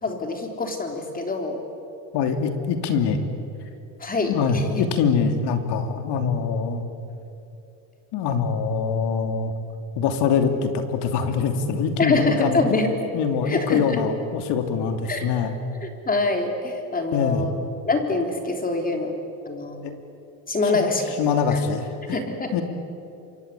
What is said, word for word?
家族で引っ越したんですけど、はい、い一気に、はい。はい、一気になんか、あのーあのー飛ばされるって言ったら言葉あれですけど、一気にどっかそうです。にも行くようなお仕事なんですね。はい。あの、えなんて言うんですっけ、そういうの。あの、え、島流しし、島か。流し。